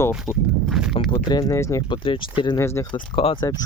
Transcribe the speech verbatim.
Там по три нижніх, по три-чотири нижніх листка, а це